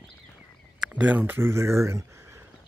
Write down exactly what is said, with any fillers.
down through there, and